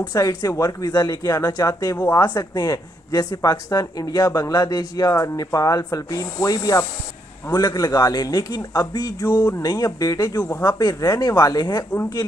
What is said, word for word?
Outside से work visa लेके आना चाहते हैं वो आ सकते हैं, जैसे पाकिस्तान, इंडिया, बांग्लादेश या नेपाल, फिलिपीन, कोई भी आप मुल्क लगा लें। लेकिन अभी जो नई अपडेट है, जो वहाँ पे रहने वाले हैं उनके